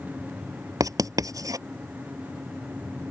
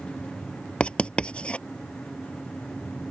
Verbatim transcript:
(no speech)